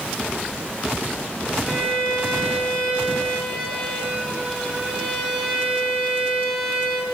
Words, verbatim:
(no speech)